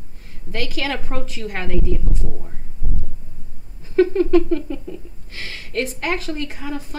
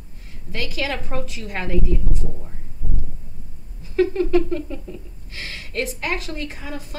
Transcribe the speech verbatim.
They can't approach you how they did before. It's actually kind of fun.